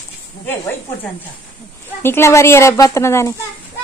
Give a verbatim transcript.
నీకులా మరి రేపు బతున్నదాని